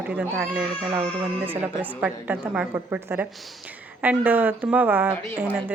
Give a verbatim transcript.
ಅಂತ ಆಗಲೇ ಹೇಳಿದ್ನಲ್ಲ, ಅವರು ಒಂದೇ ಸಲ ಪ್ರೆಸ್ ಪಟ್ ಅಂತ ಮಾಡಿಕೊಟ್ಬಿಡ್ತಾರೆ. ಆ್ಯಂಡ್ ತುಂಬ ವಾ ಏನಂದರೆ